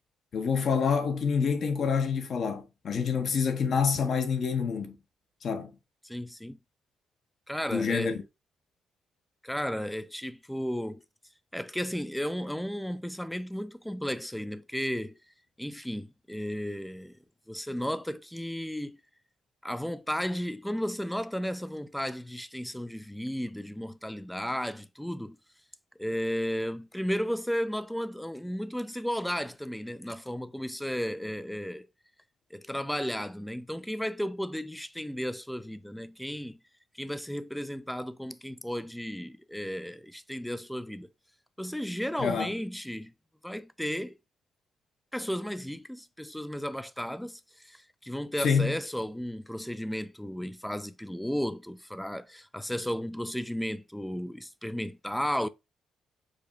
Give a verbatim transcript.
Eu vou falar o que ninguém tem coragem de falar. A gente não precisa que nasça mais ninguém no mundo, sabe? Sim, sim. Do Cara, é, gênero. cara, é tipo. É, porque assim, é um, é um pensamento muito complexo aí, né? Porque, enfim, é, você nota que a vontade. Quando você nota, né, essa vontade de extensão de vida, de mortalidade, tudo. É, primeiro você nota uma, um- muito uma desigualdade também, né? Na forma como isso é, é, é- é trabalhado, né? Então, quem vai ter o poder de estender a sua vida, né? Quem, quem vai ser representado como quem pode é, estender a sua vida? Você Ah, geralmente vai ter pessoas mais ricas, pessoas mais abastadas, que vão ter sim. acesso a algum procedimento em fase piloto, fra- acesso a algum procedimento experimental